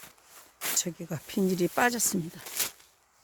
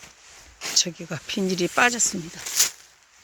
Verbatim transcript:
저기가 비닐이 빠졌습니다.